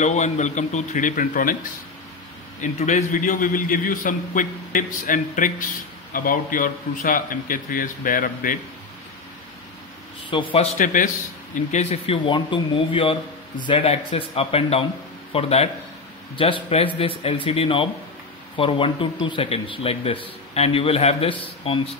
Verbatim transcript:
Hello and welcome to three D Printronics. In today's video we will give you some quick tips and tricks about your Prusa M K three S bare upgrade. So first tip is, in case if you want to move your Z axis up and down, for that just press this L C D knob for one to two seconds like this and you will have this on screen.